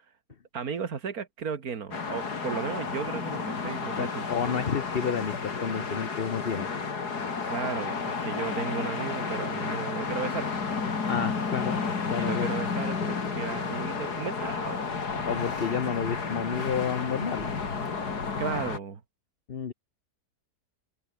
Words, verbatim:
Amigos a secas, creo que no. O por lo menos yo creo que no. O sea, o no es el tipo de amistad convencional que uno tiene. Claro, que yo tengo un amigo, pero no lo quiero besar. Ah, claro. No lo quiero besar porque era un mensaje. O porque ya no lo ves como amigo normal. Claro. Mm,